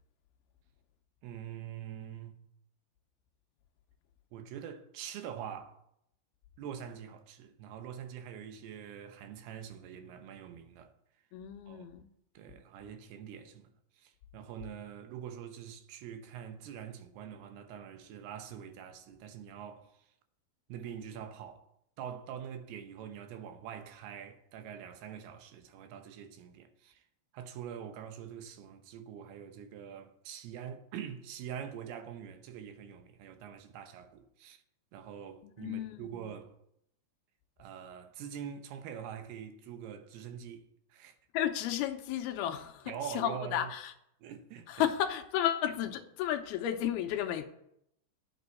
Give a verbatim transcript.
嗯，我觉得吃的话，洛杉矶好吃，然后洛杉矶还有一些韩餐什么的也蛮蛮有名的。哦，嗯，对，还有一些甜点什么的。然后呢，如果说这是去看自然景观的话，那当然是拉斯维加斯。但是你要那边你就是要跑到到那个点以后，你要再往外开大概两三个小时才会到这些景点。它除了我刚刚说这个死亡之谷，还有这个西安西安国家公园，这个也很有名。还有当然是大峡谷。然后你们如嗯，果呃资金充沛的话，还可以租个直升机。还有直升机这种 有项目的啊，有，这么纸这么纸醉金迷，这个美